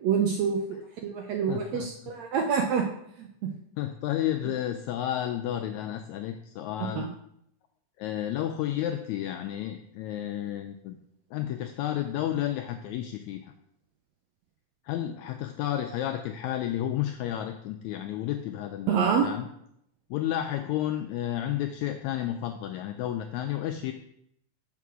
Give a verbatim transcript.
ونشوف حلو حلو وحش. طيب سؤال دوري الآن أسألك سؤال. آه، لو خيرتي يعني آه، أنت تختاري الدولة اللي حتعيشي فيها، هل حتختاري خيارك الحالي اللي هو مش خيارك أنت يعني ولدتي بهذا اه المكان، ولا حيكون آه، عندك شيء ثاني مفضل يعني دولة ثانية، وإيش هي؟